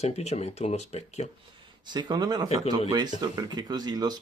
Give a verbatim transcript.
semplicemente uno specchio. Secondo me hanno fatto questo perché così lo